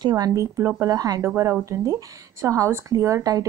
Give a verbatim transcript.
One week లోపల hand over అవుతుంది. So house clear title